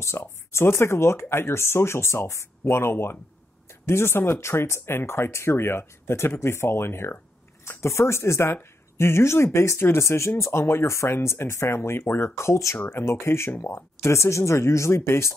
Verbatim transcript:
self. So let's take a look at your social self one oh one. These are some of the traits and criteria that typically fall in here. The first is that you usually base your decisions on what your friends and family or your culture and location want. The decisions are usually based